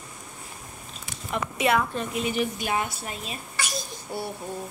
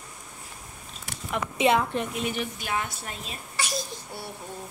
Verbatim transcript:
अब प्याक के लिए जो ग्लास लाई है, ओहो